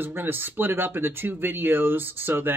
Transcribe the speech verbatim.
We're going to split it up into two videos so that